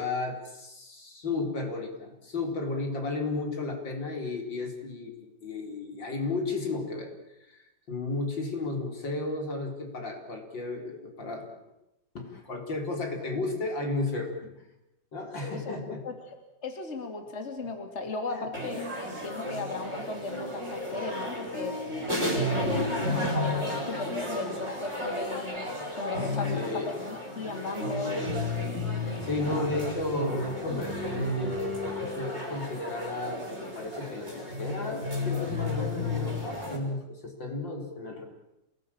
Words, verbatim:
Súper bonita, súper bonita, vale mucho la pena y, y es, y, y hay muchísimo que ver. Muchísimos museos, ahora es que para cualquier, para cualquier cosa que te guste, hay museo. ¿No? Eso sí me gusta, eso sí me gusta. Y luego, aparte, entiendo que habrá un montón de cosas que hacer, ¿no? Porque sobre andando. Sí, no, de hecho, de hecho, me es considerada, parece que la se está en, los, en el